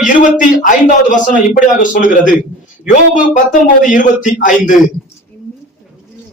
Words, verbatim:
இருபத்தி ஐந்தாவது வசனம் இப்படியாக சொல்கிறது. யோபு பத்தொன்பது இருபத்தி ஐந்து.